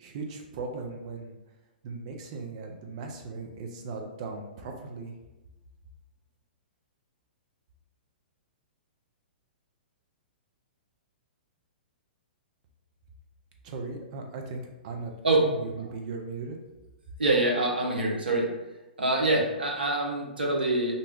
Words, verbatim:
huge problem when the mixing and the mastering is not done properly. Sorry, uh, I think I'm not hearing you. Oh, Maybe you're muted. yeah, yeah, I, I'm here. Sorry. Uh, yeah, I, I'm totally